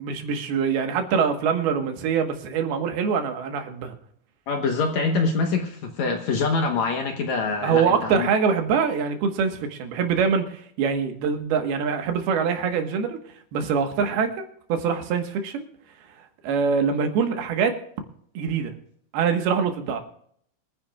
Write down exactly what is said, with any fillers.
مش مش يعني حتى لو افلام رومانسيه بس حلو معمول حلو، انا انا احبها. اه بالظبط، يعني انت مش ماسك في في, في جنرا معينه كده. لا هو انت اكتر عندك. حاجه بحبها يعني يكون ساينس فيكشن، بحب دايما يعني ده, ده يعني بحب اتفرج على اي حاجه ان جنرال، بس لو اختار حاجه اختار صراحه ساينس فيكشن. آه لما يكون حاجات جديده، انا دي صراحه نقطه ضعف.